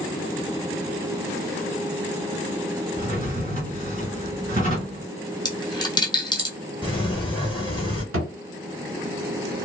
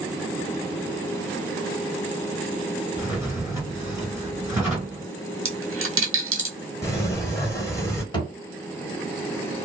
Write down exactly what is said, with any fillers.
(no speech)